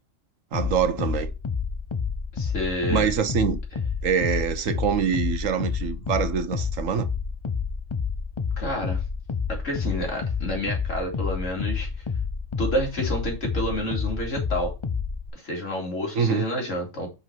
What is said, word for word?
Adoro também. Você. Mas assim, é, você come geralmente várias vezes na semana? Cara, é porque assim, na, na minha casa, pelo menos, toda refeição tem que ter pelo menos um vegetal. Seja no almoço, seja Uhum. na janta. Então,